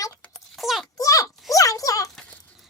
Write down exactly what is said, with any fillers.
Pierre, Pierre, Pierre, Pierre.